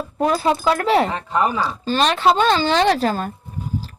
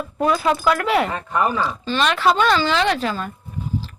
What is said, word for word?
পুরো সব কাটবে? হ্যাঁ খাও না। না খাবো না, আমি হয়ে গেছে আমার।